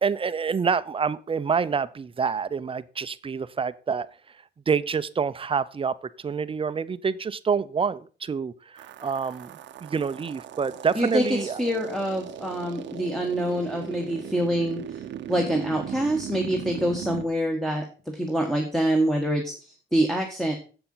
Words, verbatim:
And and and not um, it might not be that, it might just be the fact that they just don't have the opportunity, or maybe they just don't want to, um, you know, leave, but You think definitely it's fear of, um, the unknown of maybe feeling like an outcast? Maybe if they go somewhere that the people aren't like them, whether it's the accent